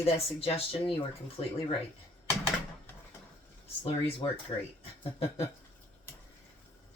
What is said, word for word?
That suggestion, you are completely right. Slurries work great.